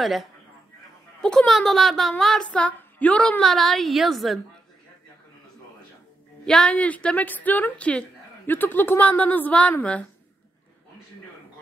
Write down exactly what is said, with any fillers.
Böyle. Bu kumandalardan varsa yorumlara yazın. Yani demek istiyorum ki YouTube'lu kumandanız var mı?